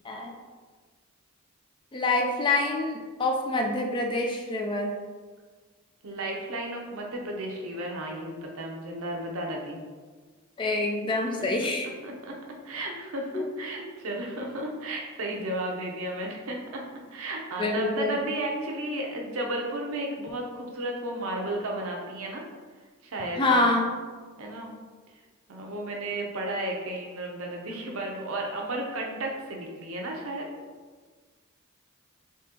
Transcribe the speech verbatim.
Lifeline of Madhya Pradesh River. Lifeline of Madhya Pradesh river, हाँ ये भी पता है मुझे, नर्मदा नदी। एकदम सही। चलो सही जवाब दे दिया मैंने। हाँ, नर्मदा बिल्कुल। नदी एक्चुअली जबलपुर में एक बहुत खूबसूरत वो मार्बल का बनाती है ना, शायद, हाँ। है ना। हाँ, वो मैंने पढ़ा है कहीं नर्मदा नदी के बारे में, और अमरकंटक से निकली है ना शायद।